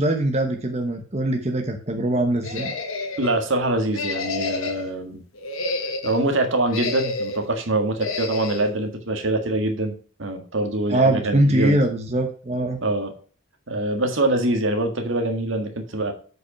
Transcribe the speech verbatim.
دايفنج ده قبل كده، ما تقول لي كده كانت تجربة عاملة ازاي؟ لا الصراحة لذيذ يعني. آه، هو متعب طبعا جدا، ما توقعش انه هو متعب كده طبعا. العدة اللي انت بتبقى شايلها تقيلة جدا، آه، برضه اه، يعني بتكون كانت تقيلة جامد. بالظبط اه. آه، آه، بس هو لذيذ يعني، برضه تجربة جميلة انك انت تبقى